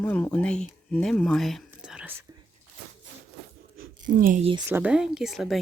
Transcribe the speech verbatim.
По-моєму, у неї немає зараз. Ні, є слабенький, слабенький.